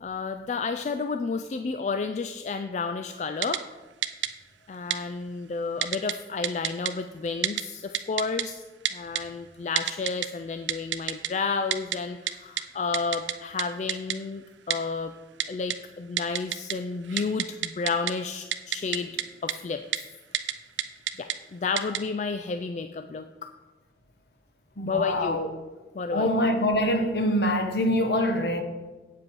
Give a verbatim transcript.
Uh, the eyeshadow would mostly be orangish and brownish color, and uh, a bit of eyeliner with wings, of course, and lashes, and then doing my brows, and uh, having uh, like nice and nude brownish shade of lips. Yeah, that would be my heavy makeup look. What about you? Wow. What about Oh you? my god, I can imagine you already.